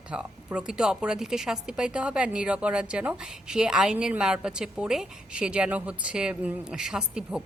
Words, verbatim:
প্রকৃত অপরাধীকে শাস্তি পাইতে হবে, আর নিরপরাধ যেন সে আইনের মারপ্যাঁচে পড়ে সে যেন হচ্ছে শাস্তি ভোগ